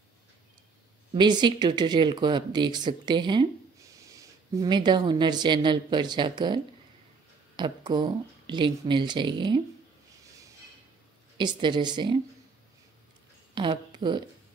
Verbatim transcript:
Basic tutorial को आप देख सकते हैं। मिदा हुनर चैनल पर जाकर आपको लिंक मिल जाएगी। इस तरह से आप